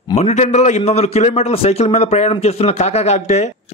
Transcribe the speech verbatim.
మండు టెండర్లో ఎనిమిది వందల కిలోమీటర్ల సైకిల్ మీద ప్రయాణం చేస్తున్న కాకా కాకిటే